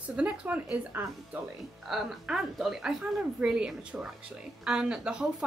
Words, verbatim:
So the next one is Aunt Dolly. Um, Aunt Dolly, I found her really immature actually, and the whole